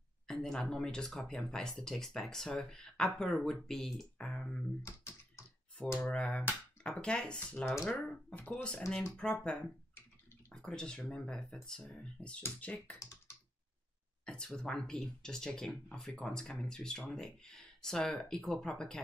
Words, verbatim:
and then I'd normally just copy and paste the text back. So upper would be um, for uh, uppercase, lower, of course, and then proper. I've got to just remember if it's, uh, let's just check. It's with one P, just checking. Afrikaans coming through strong there. So equal proper case.